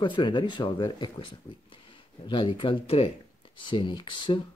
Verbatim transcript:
L'equazione da risolvere è questa qui. Radical tre sen x